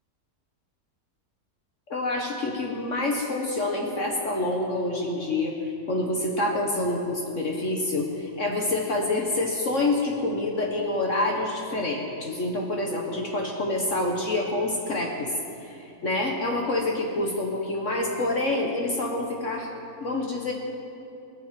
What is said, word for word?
Eu acho que o que mais funciona em festa longa hoje em dia, quando você está pensando em custo-benefício, é você fazer sessões de comida em horários diferentes. Então, por exemplo, a gente pode começar o dia com os crepes, né? É uma coisa que custa um pouquinho mais, porém, eles só vão ficar, vamos dizer,